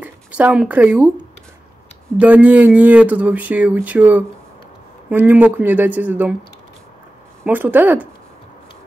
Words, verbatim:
В самом краю? Да не, не этот вообще, вы чё? Он не мог мне дать этот дом. Может, вот этот?